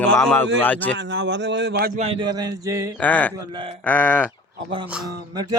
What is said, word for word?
மாமாவுக்கு வாட்ச் நான் வரது வாட்ச் வாங்கிட்டு வரேன். அப்புறம்